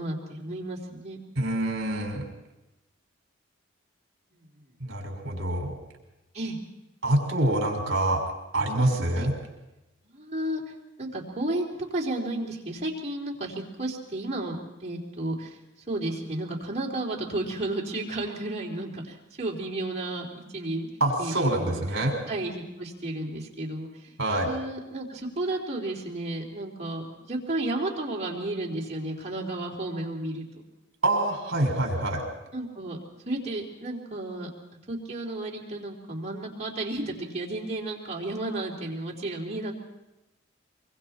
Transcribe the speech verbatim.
なって思いますね。うーん。うんうん。なるほど。ええ。あとなんかあります？はい。ああ、なんか公園とかじゃないんですけど、最近なんか引っ越して、今は、えっと、そうですね、なんか神奈川と東京の中間ぐらいなんか超微妙な位置に、あ、えっそうなんですとね。はい、引っ越しているんですけど、はい。すなんかそこだとですね、なんか若干山とかが見えるんですよね、神奈川方面を見ると。ああ、はいはいはい。なんか、それってなんか、東京の割となんか真ん中あたりにいた時は全然なんか山なんてね、もちろん見えな